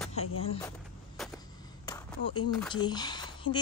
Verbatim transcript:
Ayan. O M G. Hindi